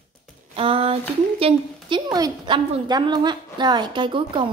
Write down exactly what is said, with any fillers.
uh, chín trên chín mươi lăm phần trăm luôn á. Rồi cây cuối cùng